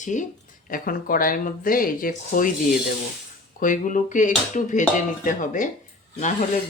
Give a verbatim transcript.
ঠিক এখন কড়াইয়ের মধ্যে এই যে খই দিয়ে দেব। খইগুলোকে একটু ভেজে নিতে হবে, না হলে